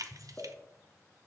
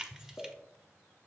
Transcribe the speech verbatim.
(no speech)